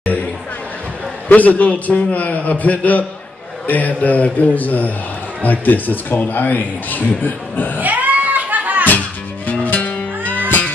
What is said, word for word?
There's a little tune I, I pinned up, and uh, goes uh, like this. It's called I Ain't Human. Yeah!